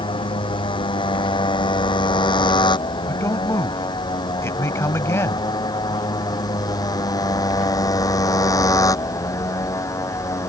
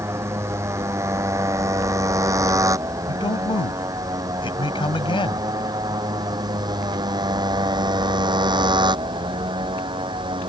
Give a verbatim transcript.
Don't move. It may come again.